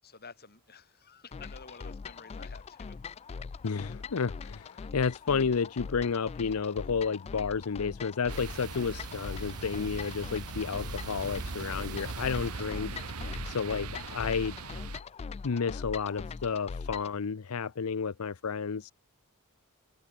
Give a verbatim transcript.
So that's a, another one of those memories I have too. Yeah, it's funny that you bring up, you know, the whole like bars and basements. That's like such a Wisconsin thing, you know, just like the alcoholics around here. I don't drink, so like I miss a lot of the fun happening with my friends.